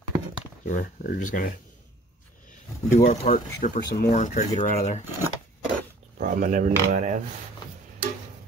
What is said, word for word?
So we're, we're just gonna do our part, strip her some more, and try to get her out of there. It's a problem I never knew I'd have.